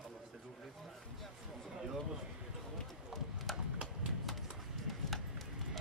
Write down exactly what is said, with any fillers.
Allah size kabul etsin. İyi olsun.